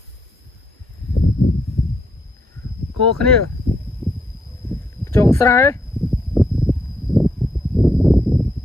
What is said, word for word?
cô khné trồng sai